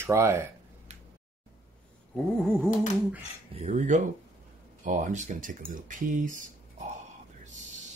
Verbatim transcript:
Try it. Ooh, here we go. Oh, I'm just going to take a little piece. Oh, there's